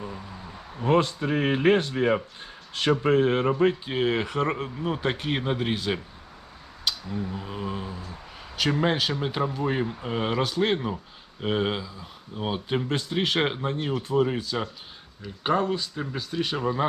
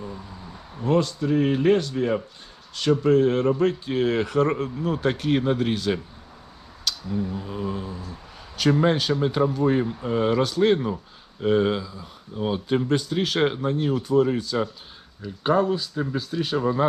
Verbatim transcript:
гострі лезвія, щоб робити ну, такі надрізи. Чим менше ми травмуємо рослину, тим швидше на ній утворюється калус, тим швидше вона